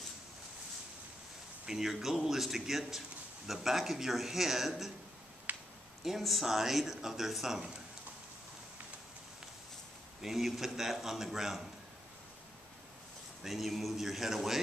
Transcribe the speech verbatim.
And your goal is to get the back of your head inside of their thumb. Then you put that on the ground. Then you move your head away.